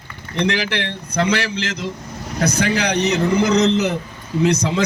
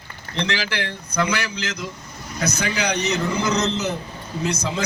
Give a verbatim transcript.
ఎందుకంటే సమయం లేదు. ఖచ్చితంగా ఈ రెండు మూడు రోజుల్లో మీ సమస్య